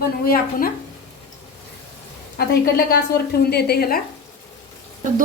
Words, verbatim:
बनवूया आपण. आता इकडल्या गॅसवर ठेवून देते ह्याला.